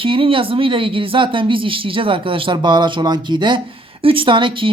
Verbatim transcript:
Key'nin yazımı ile ilgili zaten biz işleyeceğiz arkadaşlar bağlaç olan key'de. üç tane key